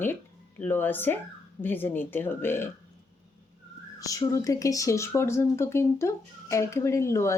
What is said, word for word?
Minute লো আঁচে ভেজে নিতে হবে। শুরু থেকে শেষ পর্যন্ত কিন্তু একেবারে লো